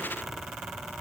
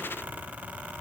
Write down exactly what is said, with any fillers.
(no speech)